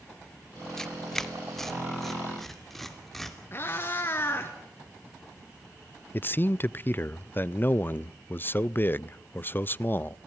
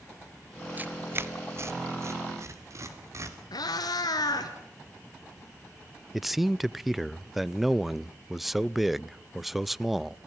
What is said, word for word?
It seemed to Peter that no one was so big or so small